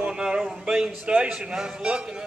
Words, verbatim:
One night over in Bean Station, I was looking at